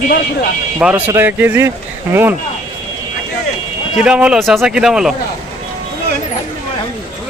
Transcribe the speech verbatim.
বারোশো টাকা কেজি মন। কি দাম হলো চাচা, কি দাম হলো?